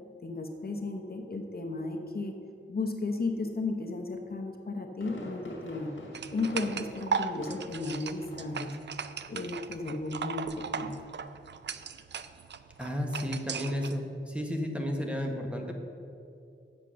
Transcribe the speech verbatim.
tengas presente el tema de que busques sitios también que sean cercanos para ti, donde te encuentres con tus opiniones distantes, eh, que es algo muy importante. Ah, sí, también eso. Sí, sí, sí, también sería importante